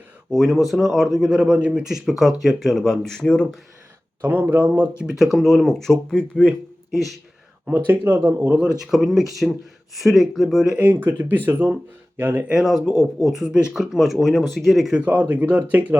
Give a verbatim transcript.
oynamasına Arda Güler'e bence müthiş bir katkı yapacağını ben düşünüyorum. Tamam, Real Madrid gibi bir takımda oynamak çok büyük bir iş. Ama tekrardan oralara çıkabilmek için sürekli böyle en kötü bir sezon, yani en az bir otuz beş kırk maç oynaması gerekiyor ki Arda Güler tekrar